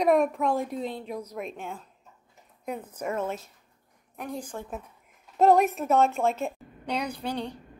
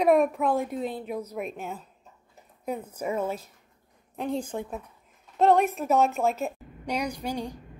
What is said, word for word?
I'm gonna probably do angels right now, since it's early, and he's sleeping. But at least the dogs like it. There's Vinny.